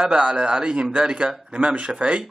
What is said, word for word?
أبى عليهم ذلك الإمام الشافعي